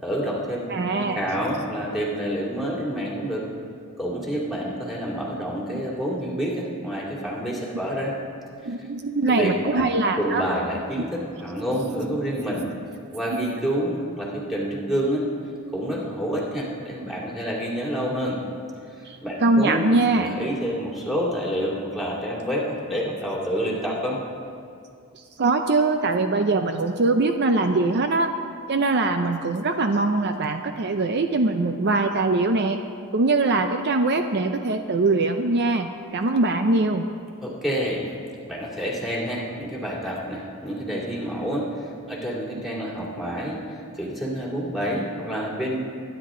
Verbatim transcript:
Thử đọc thêm tham À, khảo hoặc là tìm tài liệu mới trên mạng cũng được. Cũng sẽ giúp bạn có thể là mở rộng cái vốn hiểu biết á, ngoài cái phạm vi sách vở ra. cái Cái này mình việc cũng mà hay làm trình đó. bày lại kiến thức bằng ngôn ngữ của riêng mình qua ghi chú hoặc là thuyết trình trước gương á, cũng rất là hữu ích nha, để bạn có thể là ghi nhớ lâu hơn. Bạn Công muốn nhận mình nha. gợi ý thêm một số tài liệu hoặc là trang web để bắt đầu tự luyện tập không? Có chứ, tại vì bây giờ mình cũng chưa biết nên làm gì hết á. Cho nên là mình cũng rất là mong là bạn có thể gợi ý cho mình một vài tài liệu nè, cũng như là cái trang web để có thể tự luyện nha. Cảm ơn bạn nhiều. Ok, bạn có thể xem ha những cái bài tập này, những cái đề thi mẫu á, ở trên cái trang là học mãi, tuyển sinh hai bốn bảy hoặc là vin